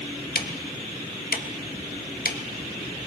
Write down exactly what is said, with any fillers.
(no speech)